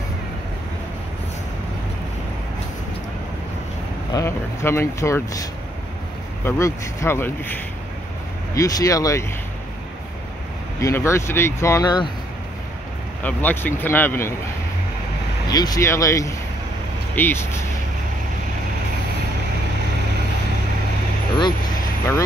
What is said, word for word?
Uh, we're coming towards Baruch College, U C L A, University corner of Lexington Avenue, U C L A East. Baruch